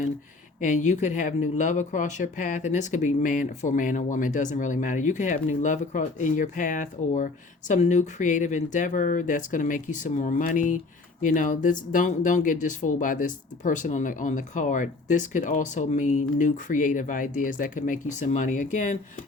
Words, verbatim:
and you could have new love across your path, and this could be man for man or woman, it doesn't really matter. You could have new love across in your path, or some new creative endeavor that's going to make you some more money. You know, this don't don't get just fooled by this person on the on the card. This could also mean new creative ideas that could make you some money. Again,